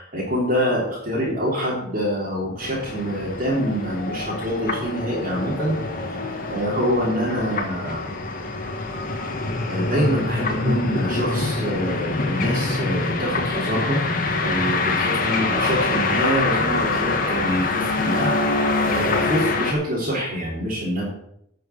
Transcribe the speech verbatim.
هيكون ده اختياري الأوحد آه، وبشكل تام مش هتردد فيه نهائي عامةً، آآ هو إن أنا آآ دايمًا باحب أكون شخص آه، الناس بتاخد حذرها وبتخاف منه بشكل ما زي ما قُلت لك الخوف منها آآ خوف بشكل صحّي يعني مش إن